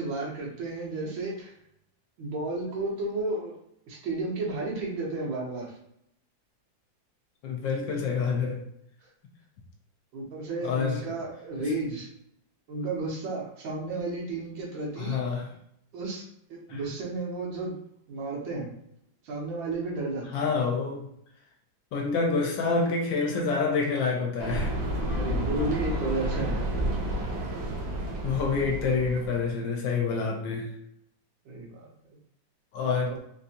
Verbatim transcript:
वार करते हैं जैसे बॉल को तो वो स्टेडियम के बाहर ही फेंक देते हैं बार बार। बिल्कुल सही बात है। ऊपर से और उनका रेज, उनका गुस्सा सामने वाली टीम के प्रति, हाँ उस गुस्से में वो जो मारते हैं, सामने वाले भी डर जाते हैं। हाँ, वो उनका गुस्सा उनके खेल से ज्यादा देखने लायक होता है। वही, वो भी एक प्रदर्शन है। वो भी एक तरीके का प्रदर्शन है, सही बोला आपने। सही बात है। और और